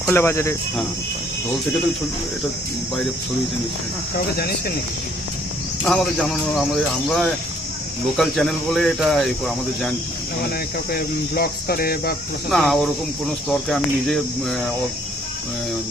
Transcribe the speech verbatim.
খোলা বাজারে। হ্যাঁ, দল থেকে তো এটা বাইরে ছড়িয়েছে নিশ্চয়ই। কাউকে জানিয়েছেন নাকি? আমাদের জানানো, আমাদের আমরা লোকাল চ্যানেল বলে এটা আমাদের জান, মানে কাউকে ব্লক স্তরে বা না ওরকম কোনো স্তরকে আমি নিজে